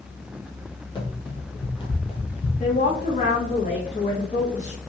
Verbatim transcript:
They walked around the lake to where the boat was